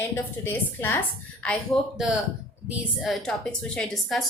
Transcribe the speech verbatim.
end of today's class. I hope the these uh, topics which I discussed